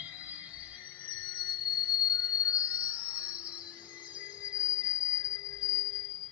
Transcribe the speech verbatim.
(no speech)